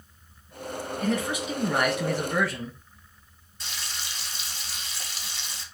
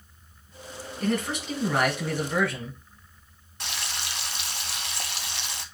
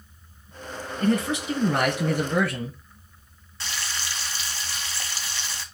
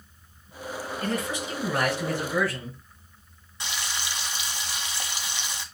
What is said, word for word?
It had first given rise to his aversion